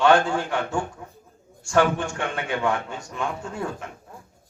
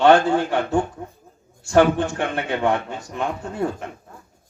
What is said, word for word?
आदमी का दुख सब कुछ करने के बाद में समाप्त नहीं होता।